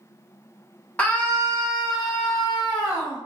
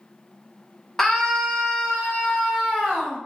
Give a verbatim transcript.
(no speech)